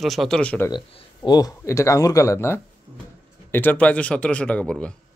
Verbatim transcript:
সতেরোশো টাকা। ওহ, এটা আঙুর কালার না? এটার প্রাইসও সতেরোশো টাকা পড়বে।